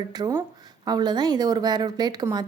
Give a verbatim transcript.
விட்டுரும். அவ்வளோதான். இதை ஒரு வேற ஒரு பிளேட்டுக்கு மாற்றி